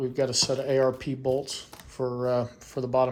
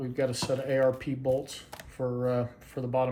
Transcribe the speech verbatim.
We've got a set of A R P bolts for uh, for the bottom